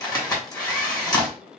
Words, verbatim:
(no speech)